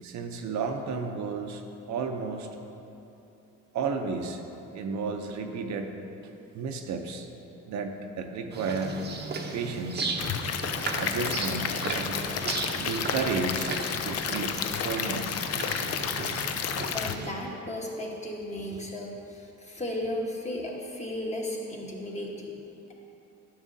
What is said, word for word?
since long-term goals almost always involves repeated missteps that require patience, adjustment, the courage to keep going. And that perspective makes a failure fe- feel less intimidating.